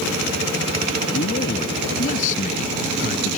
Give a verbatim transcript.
Oh, bless me, cried the